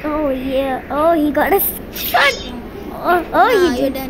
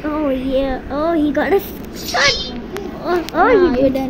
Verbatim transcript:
Oh yeah. Oh, he got a shot. Oh, oh, nah, he did.